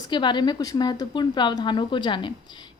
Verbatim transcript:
उसके बारे में कुछ महत्वपूर्ण प्रावधानों को जानें।